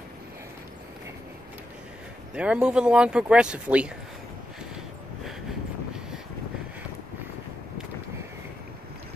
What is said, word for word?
They are moving along progressively.